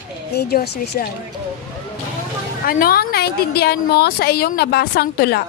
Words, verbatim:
ni Diyos Rizal. Ano ang naintindihan mo sa iyong nabasang tula?